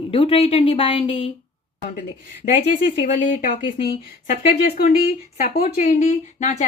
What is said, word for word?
Do try it అండి. Bye అండి. ఉంటుంది. దయచేసి శ్రీవల్లి టాకీస్ని సబ్స్క్రైబ్ చేసుకోండి, సపోర్ట్ చేయండి. నా